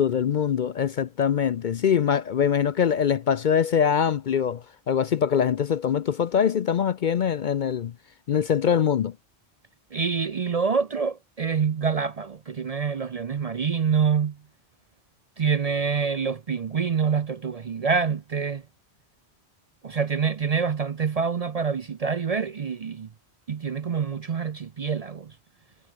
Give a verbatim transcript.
del mundo, exactamente. Sí, ma- me imagino que el, el espacio ese sea amplio, algo así, para que la gente se tome tu foto. Ahí sí, estamos aquí en el, en el, en el centro del mundo. Y, y lo otro es Galápagos, que tiene los leones marinos, tiene los pingüinos, las tortugas gigantes. O sea, tiene, tiene bastante fauna para visitar y ver y, y tiene como muchos archipiélagos.